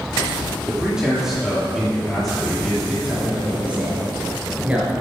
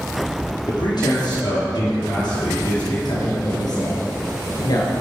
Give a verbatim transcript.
The pretense of incapacity is the example of the law. Yeah.